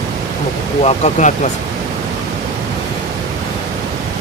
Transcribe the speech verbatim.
もうここ赤くなってます。